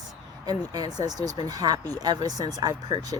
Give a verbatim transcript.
and the ancestors been happy ever since I purchased